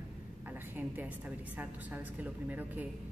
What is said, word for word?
a la gente a estabilizar. Tú sabes que lo primero que